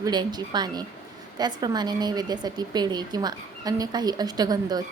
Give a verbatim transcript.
विड्यांची पाने. त्याचप्रमाणे नैवेद्यासाठी पेढे किंवा अन्य काही अष्टगंध